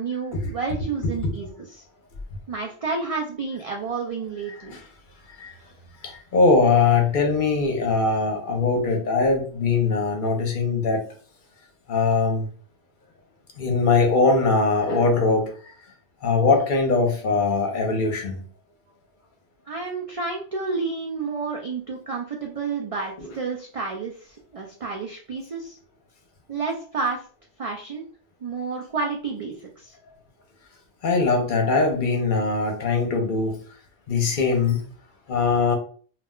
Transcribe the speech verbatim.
new, well chosen pieces. My style has been evolving lately. Oh, uh, tell me uh, about it. I have been uh, noticing that um, in my own uh, wardrobe. Uh, what kind of uh, evolution? I am trying to lean more into comfortable but still stylish, uh, stylish pieces, less fast fashion, more quality basics. I love that. I have been uh, trying to do the same. Uh,